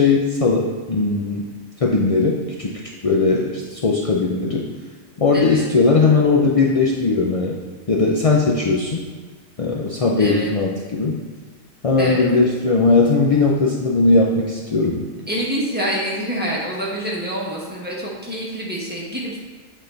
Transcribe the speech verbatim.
şey salı hmm, kabinleri, küçük küçük böyle işte sos kabinleri. Orada evet. istiyorlar, hemen orada birleştiriyorlar. Ya da sen seçiyorsun. Subway evet. gibi. Hemen evet. birleştiriyorum. Hayatımın bir noktasında bunu yapmak istiyorum. İlginç yani, hayal olabilir, ne olmasın. Böyle çok keyifli bir şey. Gidip